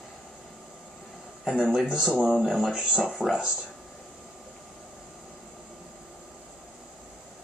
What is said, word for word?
And then leave this alone and let yourself rest.